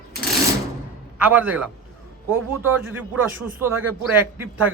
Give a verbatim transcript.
আবার দেখলাম কবুতর যদি পুরো সুস্থ থাকে, পুরো অ্যাক্টিভ থাকে,